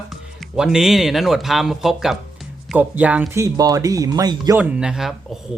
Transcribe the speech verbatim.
วันนี้เนี่ยณหนวดพามาพบกับกบยางที่บอดี้ไม่ย่นนะครับโอ้โห